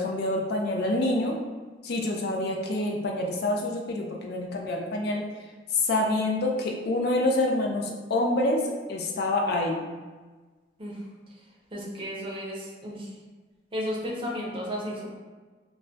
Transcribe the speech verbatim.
cambiado el pañal al niño. Sí, yo sabía que el pañal estaba sucio, que yo porque no le cambiaba el pañal, sabiendo que uno de los hermanos hombres estaba ahí. Mm, Es que eso es, uy, esos pensamientos así son